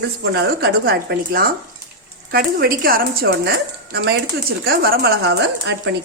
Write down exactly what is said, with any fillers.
ஒரு ஸ்பூன் அளவு கடுகு ஆட் பண்ணிக்கலாம். கடுகு வெடிக்க ஆரம்பிச்ச உடனே நம்ம எடுத்து வச்சிருக்க வரமிளகாவை ஆட் பண்ணிக்கலாம்.